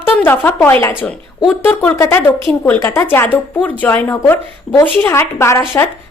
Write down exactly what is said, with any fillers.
সপ্তম দফা পয়লা জুন উত্তর কলকাতা, দক্ষিণ কলকাতা, যাদবপুর, জয়নগর, বসিরহাট, বারাসাত,